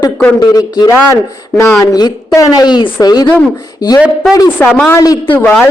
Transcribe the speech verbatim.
கொண்டிருக்கிறான். நான் இத்தனை செய்தும் எப்படி சமாளித்து வாழ்